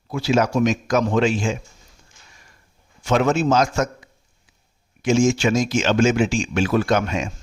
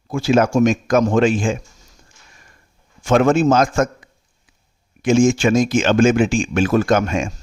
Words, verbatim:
कुछ इलाकों में कम हो रही है। फरवरी मार्च तक के लिए चने की अवेलेबिलिटी बिल्कुल कम है।